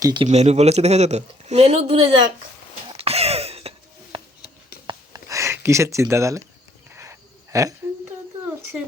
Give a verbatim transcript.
কি কি মেনু বলেছে দেখেছো তো? মেনু দূরে যাক। কিসের চিন্তা তাহলে? হ্যাঁ